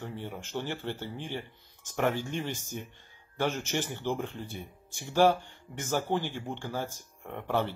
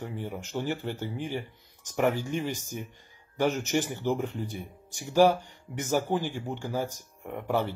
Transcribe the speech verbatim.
мира, что нет в этом мире справедливости, даже честных, добрых людей. Всегда беззаконники будут гнать праведников.